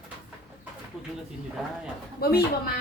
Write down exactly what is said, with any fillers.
พูดถึงกระสินอยู่ได้อะบ่มีบ่มา